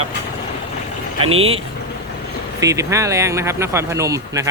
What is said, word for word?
อันนี้สี่สิบห้าแรงนะครับนครพนมนะครับ